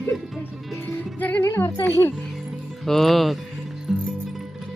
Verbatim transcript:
జరగ నీళ్ళు పడతాయి. ఓ